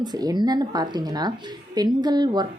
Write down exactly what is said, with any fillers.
என்னன்னு பார்த்தீங்கன்னா, பெண்கள் ஒர்க்